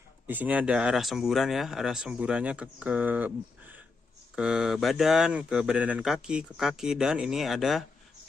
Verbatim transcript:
Di sini ada arah semburan ya, arah semburannya ke ke ke badan, ke badan dan kaki, ke kaki, dan ini ada